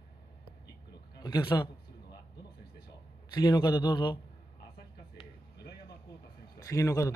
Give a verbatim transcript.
お客さん、次の方どうぞ。次の方